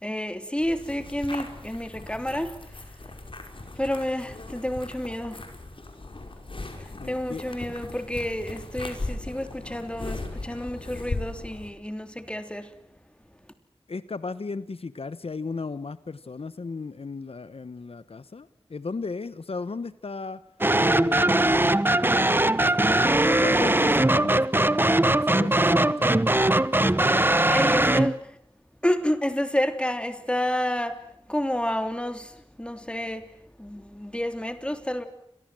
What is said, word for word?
Eh, sí, estoy aquí en mi, en mi recámara, pero me tengo mucho miedo. Tengo mucho miedo porque estoy sigo escuchando, escuchando muchos ruidos y, y no sé qué hacer. ¿Es capaz de identificar si hay una o más personas en, en, la, en la casa? ¿Dónde es? O sea, ¿dónde está? Está cerca, está como a unos, no sé, diez metros tal vez.